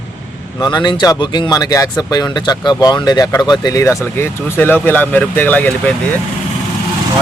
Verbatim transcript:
నొన్న నుంచి ఆ బుకింగ్ మనకి యాక్సెప్ట్ అయ్యి ఉంటే చక్కగా బాగుండేది. ఎక్కడికో తెలియదు అసలుకి, చూసేలోపు ఇలా మెరుపు తీగలాగా వెళ్ళిపోయింది.